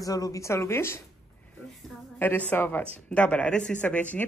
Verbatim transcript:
Co lubi? Co lubisz? Rysować. Rysować. Dobra, rysuj sobie, ja ci nie